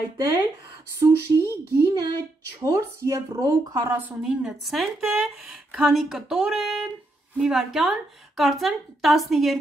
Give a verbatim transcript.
Սուշիի գինը չորս եվրո քառասունինը ցենտ է, քանի կտոր է, մի վարքյան, կարծեմ տասնյոթ